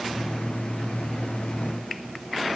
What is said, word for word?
(no speech)